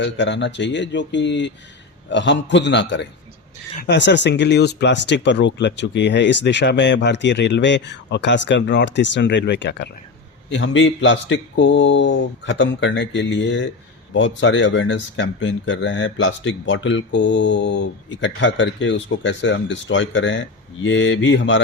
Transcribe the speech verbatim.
कराना चाहिए जो कि हम खुद ना करें। सर, सिंगल यूज़ प्लास्टिक पर रोक लग चुकी है, इस दिशा में भारतीय रेलवे और खासकर नॉर्थ ईस्टर्न रेलवे क्या कर रहे हैं? हम भी प्लास्टिक को ख़त्म करने के लिए बहुत सारे अवेयरनेस कैंपेन कर रहे हैं। प्लास्टिक बॉटल को इकट्ठा करके उसको कैसे हम डिस्ट्रॉय करें, ये भी हमारा